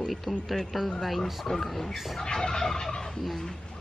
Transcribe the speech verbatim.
Itong turtle vines ko, guys. Yan.